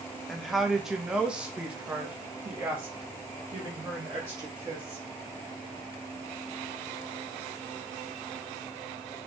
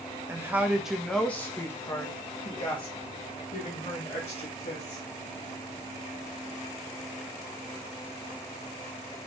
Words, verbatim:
"And how did you know, sweetheart?" he asked, giving her an extra kiss.